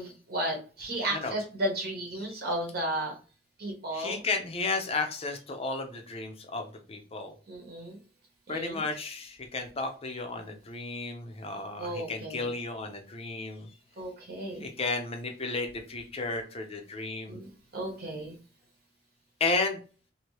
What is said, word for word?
what he No, no. accessed the dreams of the He people. can he has access to all of the dreams of the people. Mm-hmm. Pretty And much, he can talk to you on a dream. Uh, he can kill okay, you on a dream. He okay, can manipulate the future through the dream. mm, okay. And